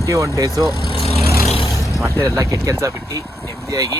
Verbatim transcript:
fifty one days ಮತ್ತೆ ಎಲ್ಲ ಕೆಟ್ಟ ಕೆಲಸ ಬಿಟ್ಟು ನೆಮ್ಮದಿಯಾಗಿ